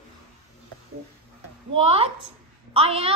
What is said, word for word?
What? I am.